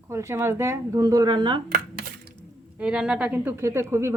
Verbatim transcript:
খলসে মাছ দিয়ে ধুন্দুল রান্না। এই রান্নাটা কিন্তু খেতে খুবই